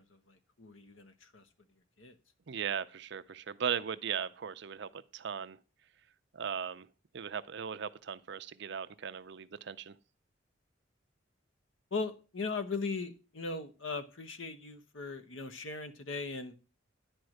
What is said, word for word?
of like who are you gonna trust with your kids? Yeah, for sure, for sure. But it would, yeah, of course, it would help a ton. Um, it would help. It would help a ton for us to get out and kind of relieve the tension. Well, you know, I really, you know, uh, appreciate you for, you know, sharing today and